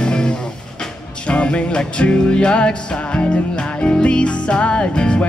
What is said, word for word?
Charming like Julia, exciting like Lisa.